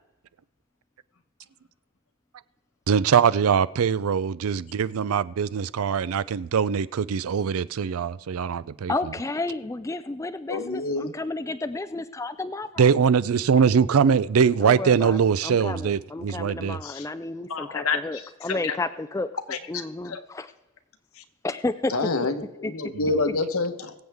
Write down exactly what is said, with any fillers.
In charge of y'all payroll, just give them my business card and I can donate cookies over there to y'all so y'all don't have to pay for them. Okay, well, give with the business. I'm coming to get the business card tomorrow. They on it as soon as you come in. They don't right there in those little shelves. They I'm it's right there. And I need me some Captain Hooks. I mean Captain Cooks. Mm-hmm.